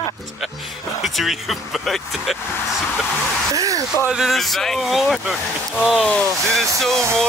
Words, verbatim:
Doe je buiten. Oh, dit is zo mooi. Oh, dit is zo mooi.